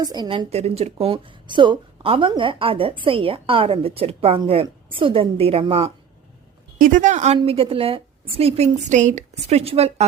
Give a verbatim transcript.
என்னன்னு தெரிஞ்சிருக்கும். ஸோ அவங்க அதை செய்ய ஆரம்பிச்சிருப்பாங்க சுதந்திரமா. இதுதான் ஆன்மீகத்துல ஸ்லீப்பிங் ஸ்டேட், ஸ்பிரிச்சுவல்